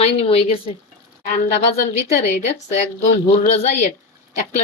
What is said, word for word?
হয়ে গেছে ঠান্ডা বাজার ভিতরে দেখছো একদম হুররা যাই একটা